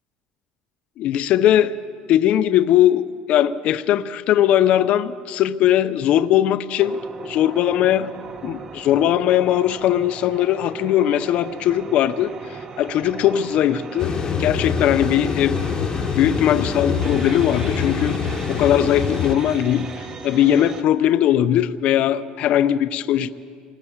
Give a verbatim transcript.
Lisede dediğin gibi bu yani eften püften olaylardan sırf böyle zorba olmak için zorbalamaya zorbalanmaya maruz kalan insanları hatırlıyorum. Mesela bir çocuk vardı. Ya çocuk çok zayıftı. Gerçekten hani bir e, büyük ihtimal bir sağlık problemi vardı. Çünkü o kadar zayıflık normal değil. Ya bir yemek problemi de olabilir veya herhangi bir psikolojik